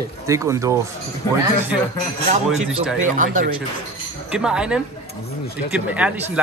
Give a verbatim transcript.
Dick und doof. Wollen sich hier, wollen sich da irgendwelche Chips. Gib mal einen. Ich gebe einen ehrlichen